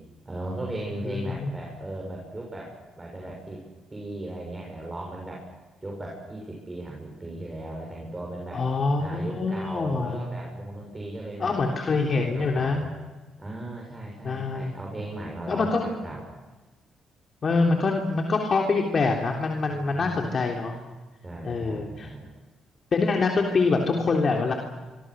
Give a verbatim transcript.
เออมันก็เพลงเพลงแบบแบบเออแบบยุคแบบอาจจะแบบสิบปีอะไรเงี้ยแต่ร้องมันแบบยุคแบบยี่สิบปีสามสิบปีที่แล้วแล้วแต่งตัวเป็นแบบอ๋ออ่ายุคเก่าแล้วก็แบบวงดนตรีก็เป็นแบบอ๋อเหมือนเคยเห็นอยู่นะอ่าใช่ใช่อ่ใช่เอาาเพลงใหม่มาร้องแล้วมันก็เพลงเก่าเออมันก็มันก็เพราะไปอีกแบบนะมันมันมันน่าสนใจเนาะใช่เออใช่ใช่เป็นเรื่องนักดนตรีแบบทุกคนแหละเวลา